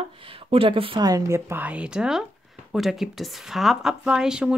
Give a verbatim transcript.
Oder gefallen mir beide? Oder gibt es Farbabweichungen